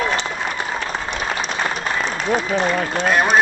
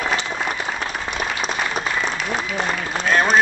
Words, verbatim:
And we're